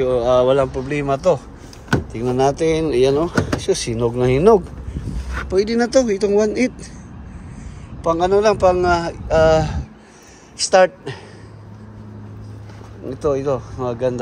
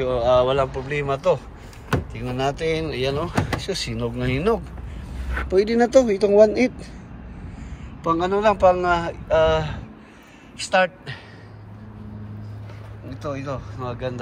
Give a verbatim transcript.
So, uh, walang problema to. Tingnan natin, ayan o, so, sinog na hinog. Pwede na to, itong one eight. Pang ano lang, pang uh, uh, start. Ito, ito, maganda.